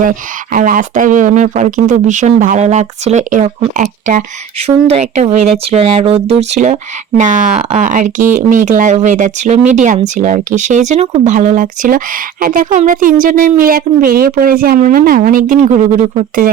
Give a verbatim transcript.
যায়। আর রাস্তায় বেরোনোর পর কিন্তু ভীষণ ভালো লাগছিল, এরকম একটা সুন্দর একটা ওয়েদার ছিল, না রোদ্দুর ছিল না আর কি মেঘলা ওয়েদার ছিল, মিডিয়াম ছিল আর কি, সেই জন্য খুব ভালো লাগছিল। আর দেখো আমরা তিনজনের মিলে এখন বেরিয়ে পড়েছি, আমরা না অনেকদিন ঘুরু ঘুরু করতে যাই।